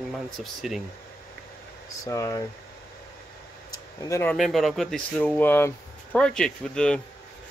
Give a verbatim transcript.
months of sitting. So, and then I remembered I've got this little um, project with the